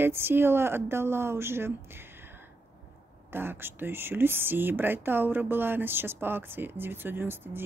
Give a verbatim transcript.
тело отдала уже. Так, что еще? Люси Брайтаура была, она сейчас по акции девятьсот девяносто девять.